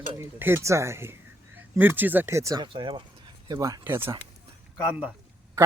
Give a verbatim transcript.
ठेचा आहे, मिरचीचा ठेचा, हे बा ठेचा, कांदा